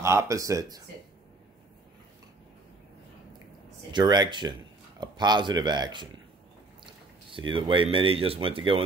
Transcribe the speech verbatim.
Opposite. Sit. Sit. Direction. A positive action. See the way Minnie just went to go in